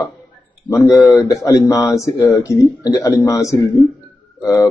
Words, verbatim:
mën nga def alignement kii bi alignement cellule bi